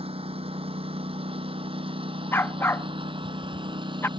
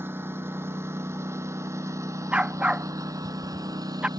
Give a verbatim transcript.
(no speech)